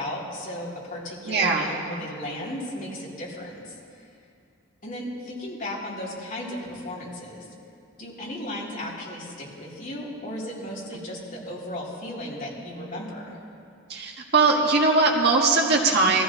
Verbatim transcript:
out, so a particular Yeah. note really lands makes a difference. And then thinking back on those kinds of performances, do any lines actually stick with you, or is it mostly just the overall feeling that you remember? Well, you know what? Most of the time